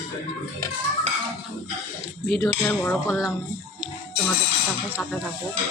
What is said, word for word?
ভিডিওটা বড় করলাম না, তোমাদের সাথে সাথে থাকো।